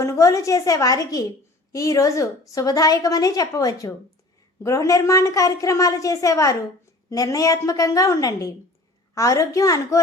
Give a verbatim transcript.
కొనుగోలు చేసే వారికి ఈరోజు శుభదాయకమని చెప్పవచ్చు. గృహ నిర్మాణ కార్యక్రమాలు చేసేవారు నిర్ణయాత్మకంగా ఉండండి. ఆరోగ్యం అనుకూల